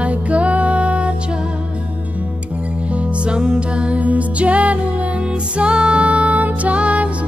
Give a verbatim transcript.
I gotcha. Sometimes gentle and sometimes